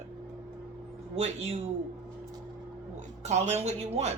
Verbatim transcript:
what you call in what you want.